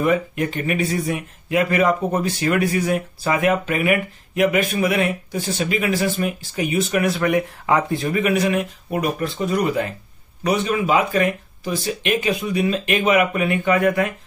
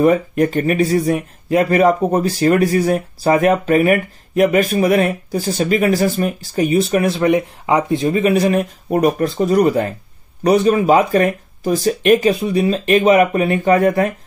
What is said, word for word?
या kidney disease है या फिर आपको कोई भी सीवर डिसीज है, साथ ही आप प्रेग्नेंट या ब्रेस्ट फीडिंग मदर है, तो इसे सभी कंडीशंस में इसका यूज करने से पहले आपकी जो भी कंडीशन है वो डॉक्टर्स को जरूर बताएं। डोज की अपन बात करें तो इससे एक कैप्सूल दिन में एक बार आपको लेने को कहा जाता है